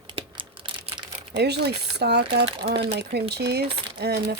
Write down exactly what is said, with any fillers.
I usually stock up on my cream cheese, and